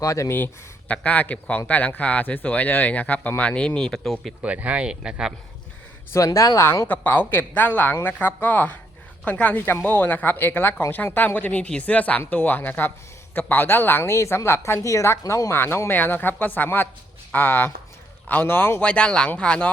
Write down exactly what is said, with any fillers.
ก็จะมีตะกร้าเก็บของใต้หลังคาสวยๆเลยนะครับประมาณนี้มีประตูปิดเปิดให้นะครับส่วนด้านหลังกระเป๋าเก็บด้านหลังนะครับก็ค่อนข้างที่จัมโบ้นะครับเอกลักษณ์ของช่างตั้มก็จะมีผีเสื้อสามตัวนะครับกระเป๋าด้านหลังนี่สำหรับท่านที่รักน้องหมาน้องแมวนะครับก็สามารถอ่าเอาน้องไว้ด้านหลังพาน้อง